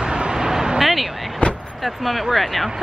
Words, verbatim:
Anyway, that's the moment we're at now.